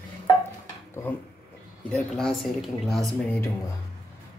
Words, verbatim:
तो हम इधर ग्लास है लेकिन ग्लास में नहीं दूंगा,